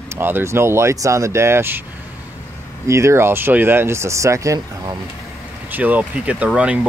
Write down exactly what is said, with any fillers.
Uh, there's no lights on the dash either. I'll show you that in just a second. Um, get you a little peek at the running board.